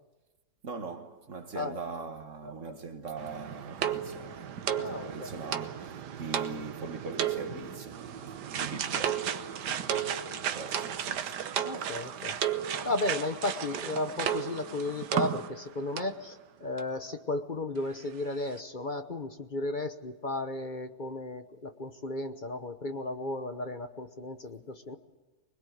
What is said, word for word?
No, no, un'azienda ah. un'azienda tradizionale di fornitori di servizi. Va bene, ma infatti era un po' così la curiosità, perché secondo me eh, se qualcuno mi dovesse dire adesso, ma tu mi suggeriresti di fare come la consulenza, no? Come primo lavoro, andare in una consulenza piuttosto che